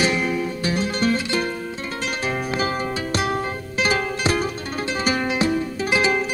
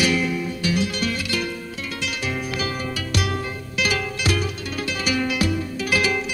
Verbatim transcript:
(no speech)